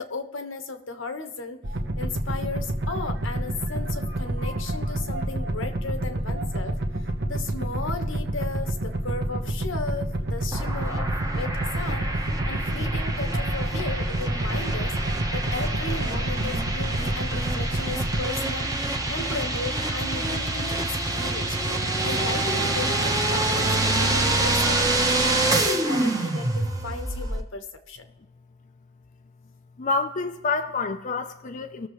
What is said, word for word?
The openness of the horizon inspires awe and a sense of connection to something greater than oneself. The small details, the curve of shelf, the shimmer of wet sand, and fleeting touch of a wave remind us that every moment is beauty and reflection is personal, memorable, and unique to the experience. And that defines human perception. Mountains, by contrast, create